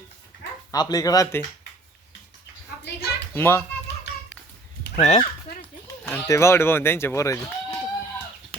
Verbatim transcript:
आपल्या इकडे राहते मग हा आणि ते बावडे भाऊ त्यांच्या पोराचे